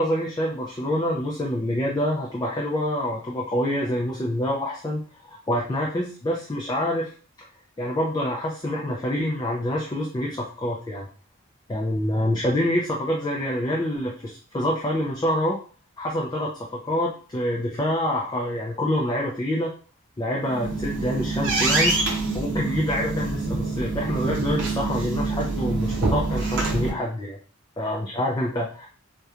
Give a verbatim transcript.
نظري شايف برشلونة الموسم اللي جاي ده هتبقى حلوة وهتبقى قوية زي الموسم ده وأحسن وهتنافس، بس مش عارف يعني برضه أنا حاسس إن إحنا فريق ما عندناش فلوس نجيب صفقات يعني يعني ما- مش قادرين نجيب صفقات زي الريال. الريال في في ظرف أقل من شهر أهو حصل ثلاث صفقات دفاع يعني كلهم لعيبة تقيلة، لعيبة تسد يعني الشمس يعني، وممكن نجيب لعيبة تاني لسه، بس إحنا لغاية دلوقتي الصراحة ما جبناش حد ومش متوقع إن إحنا نجيب حد يعني، فمش عارف أنت